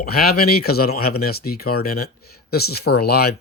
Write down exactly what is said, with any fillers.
don't have any because I don't have an S D card in it. This is for a live